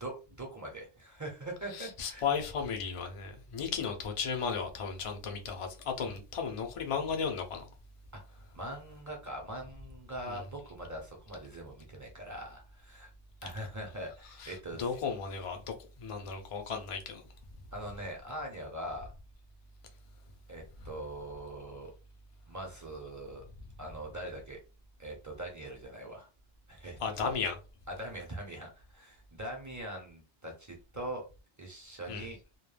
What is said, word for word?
どどこまで？スパイファミリーはね、にきの途中までは多分ちゃんと見たはず。あと多分残り漫画で読んだかあ、漫画か。漫な。う画、ん。僕まだそこまで全部見てないから。えっと、どこまでがどこ、なんなのかわかんないけど。あのね、アーニャが、えっと、まず、あの、誰だっけ、えっと、ダニエルじゃないわ。えあ、っダミアと、ン。あ、ダミアン、ダミアン。ダミアンたちと一緒うん。に、